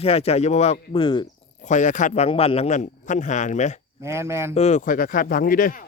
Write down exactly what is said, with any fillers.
แท้ใจเยอะเพราะว่ามือข่อยก็คาดหวังบ้านหลังนั้นพันหาเห็นไหมแมนแมนเออข่อยก็คาดหวังอยู่เด้